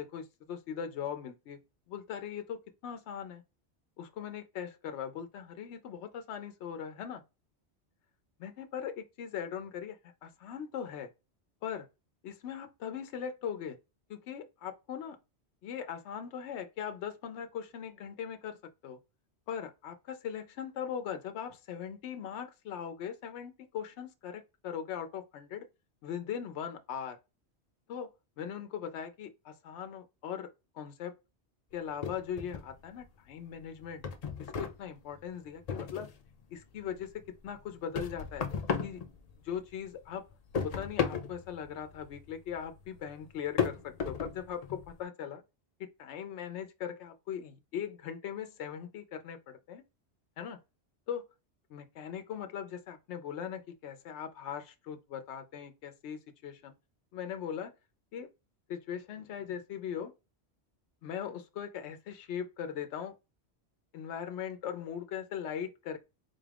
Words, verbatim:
देखो इससे तो सीधा जॉब मिलती है। बोलता है अरे ये तो कितना आसान है। उसको मैंने एक टेस्ट करवाया, बोलता है अरे ये तो बहुत आसानी से हो रहा है, है ना? मैंने पर एक चीज़ ऐड ऑन करी है, आसान तो है, पर इसमें आप तभी सिलेक्ट होगे क्योंकि आपको ना ये आसान तो है कि आप दस पंद्रह क्वेश्चन एक घंटे में कर सकते हो, पर आपका सिलेक्शन तब होगा जब आप सत्तर मार्क्स लाओगे, सत्तर क्वेश्चंस करेक्ट करोगे out of hundred within one hour. तो मैंने उनको बताया कि आसान और कॉन्सेप्ट के अलावा जो ये आता है ना टाइम मैनेजमेंट, इसको इतना इम्पोर्टेंस दिया कि मतलब इसकी वजह से कितना कुछ बदल जाता है कि जो चीज़ आप पता नहीं आपको ऐसा लग रहा था वीकली कि आप भी बैंक क्लियर कर सकते हो, पर जब आपको पता चला कि टाइम मैनेज करके आपको एक घंटे में सत्तर करने पड़ते हैं, है ना? तो मैं कहने को मतलब जैसे आपने बोला ना कि कैसे आप हार्श ट्रूथ बताते हैं, कैसी सिचुएशन, मैंने बोला कि सिचुएशन चाहे जैसी भी हो, मैं उसको एक ऐसे शेप कर देता हूँ, एनवायरनमेंट और मूड को ऐसे लाइट कर